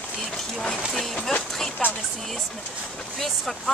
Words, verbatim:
et qui ont été meurtris par le séisme puissent reprendre